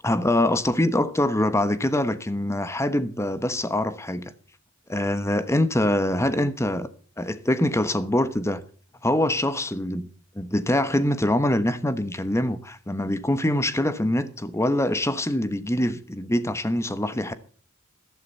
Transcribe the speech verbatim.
هبقى استفيد اكتر بعد كده، لكن حابب بس اعرف حاجة. آه، انت هل انت التكنيكال سبورت ده هو الشخص اللي بتاع خدمة العملاء اللي احنا بنكلمه لما بيكون في مشكلة في النت، ولا الشخص اللي بيجي لي في البيت عشان يصلح لي حاجة؟